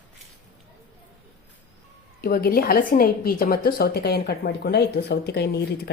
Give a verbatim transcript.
ಇವಾಗ ಇಲ್ಲಿ ಹಲಸಿನ ಬೀಜ ಮತ್ತು ಸೌತೆಕಾಯಿಯನ್ನು ಕಟ್ ಮಾಡಿಕೊಂಡಾಯಿತು. ಸೌತೆಕಾಯಿ ನೀರು